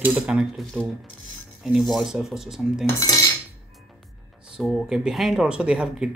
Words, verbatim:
due to connected to any wall surface or something. So okay, behind also they have Git